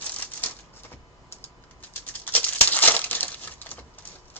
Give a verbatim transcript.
(no speech)